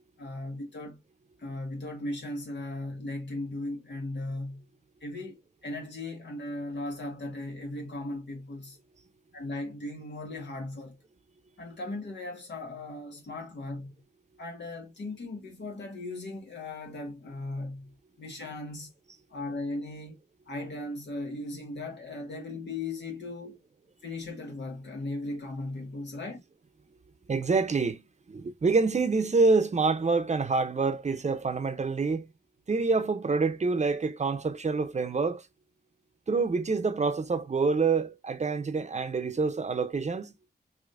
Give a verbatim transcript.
uh, without uh, without missions uh, like in doing and uh, heavy energy and uh, loss of that uh, every common peoples and like doing morely hard work and coming to the way of so- uh, smart work and uh, thinking before that using uh, the uh, missions or any items uh, using that uh, they will be easy to finish that work and every common peoples, right? Exactly. We can see this uh, smart work and hard work is a fundamentally theory of a productive like a conceptual frameworks through which is the process of goal uh, attention and resource allocations